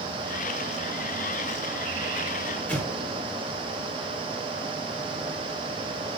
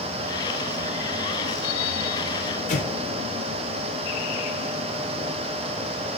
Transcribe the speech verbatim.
(no speech)